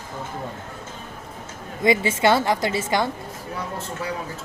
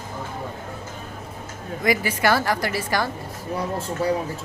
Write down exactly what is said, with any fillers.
With discount? After discount? You want also buy one get